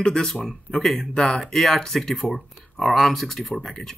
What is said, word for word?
to this one, okay, the A R sixty-four or ARM sixty-four package.